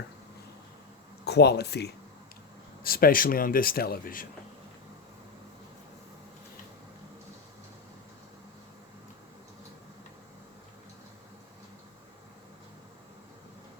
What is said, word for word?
quality, especially on this television.